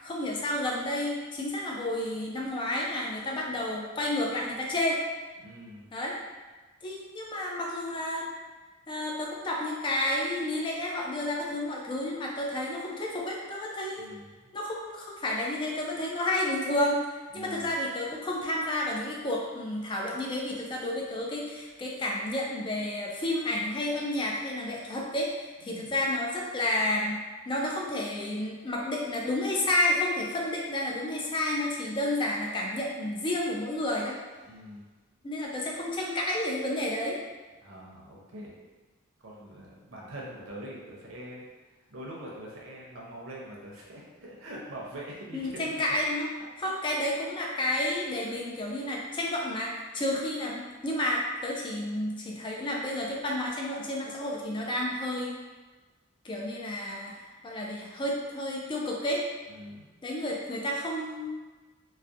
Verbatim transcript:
Không hiểu sao gần đây, chính xác là hồi năm ngoái là người ta bắt đầu quay ngược lại, người ta chê. Ừm. Đấy. Thì nhưng mà mặc dù là ờ, tôi cũng đọc những cái lý lẽ họ đưa ra các thứ mọi thứ, nhưng mà tôi thấy nó không thuyết phục ấy, tôi vẫn thấy Ừm. nó không không phải là như thế, tôi vẫn thấy nó hay bình thường. Nhưng mà thực ra thì tớ cũng không tham gia vào những cái cuộc ừ, thảo luận như thế, vì thực ra đối với tớ cái cái cảm nhận về phim ảnh hay âm nhạc hay là nghệ thuật ấy thì thực ra nó rất là nó nó không thể mặc định là đúng hay sai, không thể phân định ra là đúng hay sai, nó chỉ đơn giản là cảm nhận riêng của mỗi người thôi. Ừm. Nên là tớ sẽ không tranh cãi về cái vấn đề đấy. À, ok. Còn ờ, bản thân của tớ thì tớ sẽ đôi lúc là tớ sẽ nóng máu lên và tớ sẽ bảo vệ ý Ừ, tranh kiến. cãi đúng không? Không, cái đấy cũng là cái để mình kiểu như là tranh luận mà, trừ khi là nhưng mà tớ chỉ chỉ thấy là bây giờ cái văn hóa tranh luận trên mạng xã hội thì nó đang hơi kiểu như là gọi là gì nhỉ? hơi hơi tiêu cực ấy. Ừm. Đấy, người người ta không